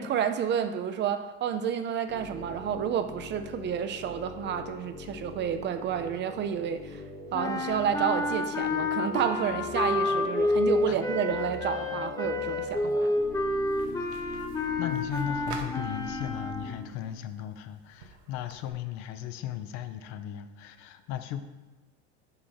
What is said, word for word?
突然去问，比如说哦你最近都在干什么，然后如果不是特别熟的话，就是确实会怪怪的，人家会以为啊你是要来找我借钱吗？可能大部分人下意识就是很久不联系的人来找的话会有这种想法。那你虽然都好久不联系了，你还突然想到他，那说明你还是心里在意他的呀。那去